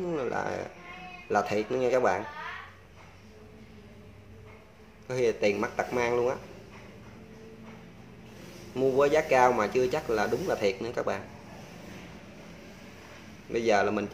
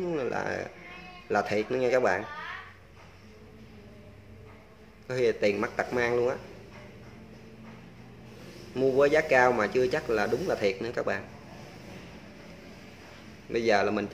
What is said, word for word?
là là thiệt nữa nha các bạn, có khi là tiền mất tật mang luôn á. Mua với giá cao mà chưa chắc là đúng là thiệt nữa các bạn. Bây giờ là mình